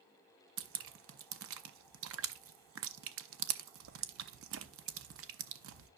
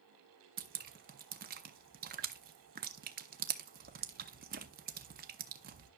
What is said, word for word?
(no speech)